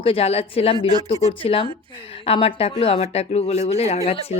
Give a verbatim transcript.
ওকে জ্বালাচ্ছিলাম, বিরক্ত করছিলাম, আমার টাকলু আমার টাকলু বলে বলে রাগাচ্ছিলাম।